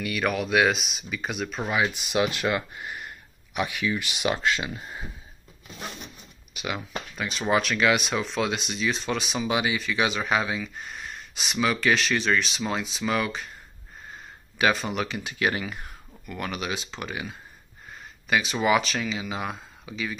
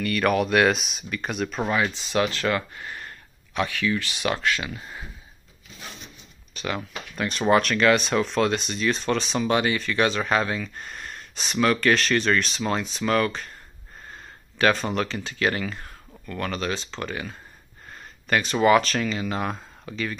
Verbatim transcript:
need all this because it provides such a, a huge suction. So thanks for watching, guys. Hopefully this is useful to somebody. If you guys are having smoke issues or you're smelling smoke, definitely look into getting one of those put in. Thanks for watching, and uh, I'll give you guys